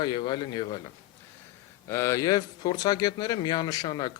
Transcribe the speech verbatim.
եւ այլն եւ այլն։ Եվ փորձագետները միանշանակ